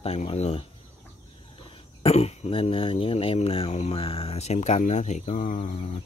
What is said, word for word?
toàn mọi người. Nên những anh em nào mà xem kênh đó thì có